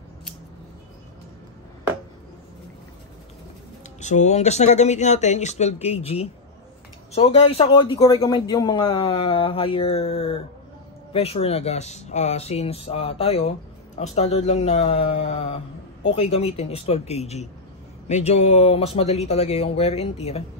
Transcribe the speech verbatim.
So, ang gas na gagamitin natin is twelve kilograms. So, guys, ako di ko recommend yung mga higher pressure na gas. Uh, since uh, tayo, ang standard lang na okay gamitin is twelve kilograms. Medyo mas madali talaga yung wear and tear.